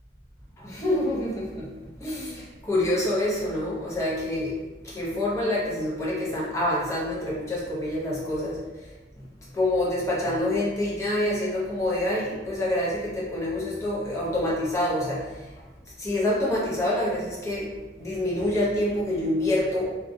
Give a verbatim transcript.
Curioso eso, ¿no? O sea, que, que forma en la que se supone que están avanzando, entre muchas comillas, las cosas, como despachando gente y ya, y haciendo como de, ay, pues agradece que te ponemos esto automatizado, o sea, si es automatizado, la verdad es que disminuye el tiempo que yo invierto